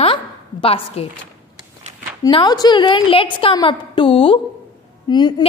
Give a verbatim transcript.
a basket. Now children, let's come up to